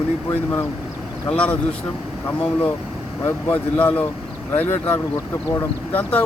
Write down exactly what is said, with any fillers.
మునిగిపోయింది మనం కళ్ళారా చూసినాం. ఖమ్మంలో, మహబూబాబాద్ జిల్లాలో రైల్వే ట్రాక్లు కొట్టుకుపోవడం, ఇదంతా